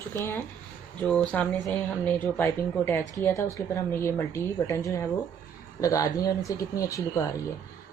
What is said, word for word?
चुके हैं। जो सामने से हमने जो पाइपिंग को अटैच किया था उसके ऊपर हमने ये मल्टी बटन जो है वो लगा दिए और इनसे कितनी अच्छी लुक आ रही है।